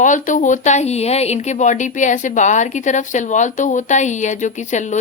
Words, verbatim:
wall तो होता ही है, इनके बॉडी पे ऐसे बाहर की तरफ सेल वॉल तो होता ही है जो कि सेलो